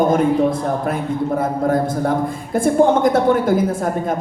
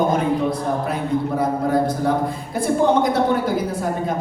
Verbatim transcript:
ako rito sa Prime Video. Maraming maraming salamat. Kasi po, ang makita po nito, yun nasabi nga